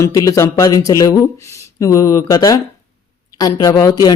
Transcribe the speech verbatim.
అంతులు సంపాదించలేవు నువ్వు కదా అని ప్రభావతి